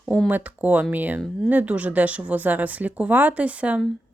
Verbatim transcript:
у медкомі. Не дуже дешево зараз лікуватися.